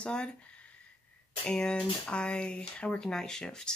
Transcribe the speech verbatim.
side. And I, I work a night shift.